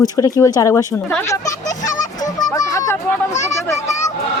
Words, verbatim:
পুচকুটা কি বলছে আরেকবার শোনো।